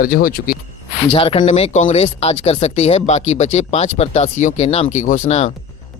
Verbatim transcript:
दर्ज हो चुकी। झारखंड में कांग्रेस आज कर सकती है बाकी बचे पांच प्रत्याशियों के नाम की घोषणा।